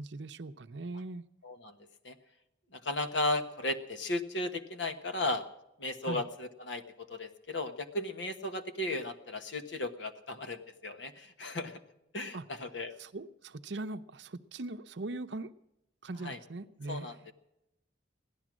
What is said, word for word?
じでしょうかね。そうなんですね。なかなかこれって集中できないから、瞑想がはい。続かないってことですけど、逆に瞑想ができるようになったら集中力が高まるんですよね。あ、なのでそそちらの、あ、そっちの、そういうかん感じなはい、んですね。ええ。そうなんで